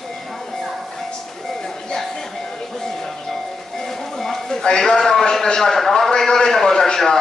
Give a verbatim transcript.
はい、リバーサルを出しました鎌倉移動電車到着します。